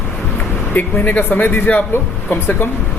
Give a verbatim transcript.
एक महीने का समय दीजिए आप लोग कम से कम।